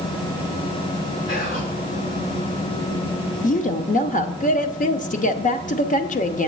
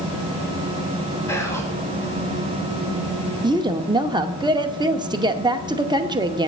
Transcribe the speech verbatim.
You don't know how good it feels to get back to the country again.